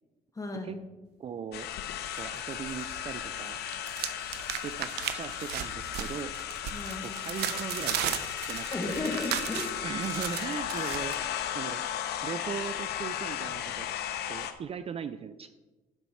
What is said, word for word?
で、結はい。構、ちょっと遊びに行ったりとかしてたっちゃしてたんですけど、こう買い物ぐらいしかしてなくて、もう、その、旅行として行くみたいなこと、こう意外とないんですよね。